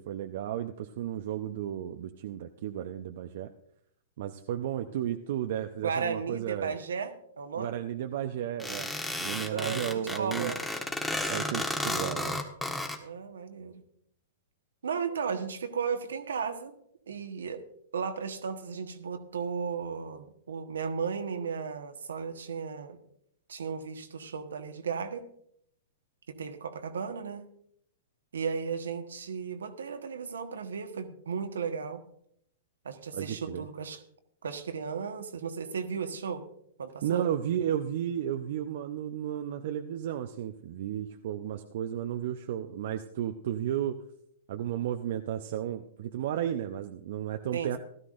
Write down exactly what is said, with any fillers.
Foi legal. E depois fui num jogo do, do time daqui, Guarani de Bagé. Mas foi bom. E tu, e tu deve fazer alguma Guarani coisa... de Bagé? É o nome? Guarani de Bagé, né? Em homenagem ao... ao... Ah, maneiro. Não, então, a gente ficou... Eu fiquei em casa. E lá para as tantas a gente botou... O, minha mãe nem minha sogra tinha, tinham visto o show da Lady Gaga, que teve em Copacabana, né? E aí a gente... Botei na televisão para ver. Foi muito legal. A gente assistiu tudo com as, com as crianças. Não sei, você viu esse show? Não, eu vi, eu vi, eu vi uma no, no, na televisão, assim, vi tipo algumas coisas, mas não vi o show. Mas tu, tu viu alguma movimentação? Porque tu mora aí, né? Mas não é tão Sim. perto.